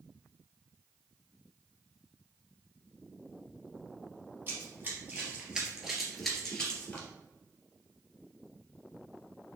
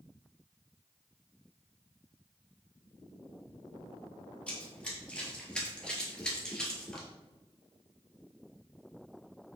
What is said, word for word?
(no speech)